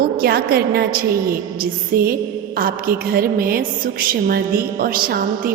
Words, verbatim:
तो क्या करना चाहिए जिससे आपके घर में सुख समृद्धि और शांति